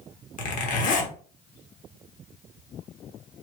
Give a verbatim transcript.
(no speech)